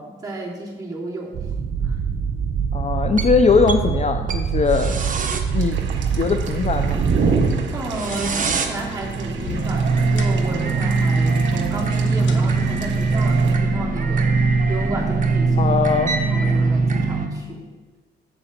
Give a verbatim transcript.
再继续游泳。啊、呃，你觉得游泳怎么样？就是你游的频繁吗？嗯，之前还挺频繁的，就我之前还从刚毕业嘛，然后之前在学校学校那个游泳馆就可以去，呃、然后就会经常去。